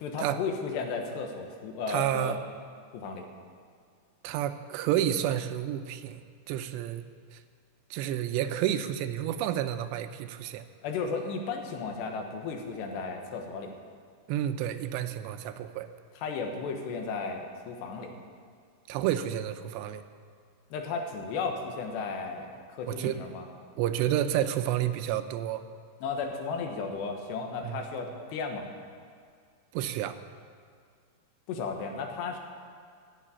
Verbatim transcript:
就它不会出现在厕所厨呃它厨房里。它可以算是物品，就是就是也可以出现。你如果放在那的话，也可以出现。哎，就是说一般情况下它不会出现在厕所里。嗯，对，一般情况下不会。它也不会出现在厨房里。它会出现在厨房里。那它主要出现在客厅里面吗？我觉得在厨房里比较多。然后在厨房里比较多，行，那它需要电吗？不需要。不需要电，那它